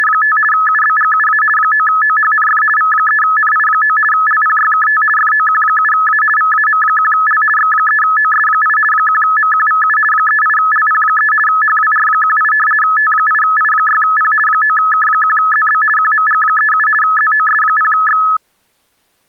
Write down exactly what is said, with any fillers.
(no speech)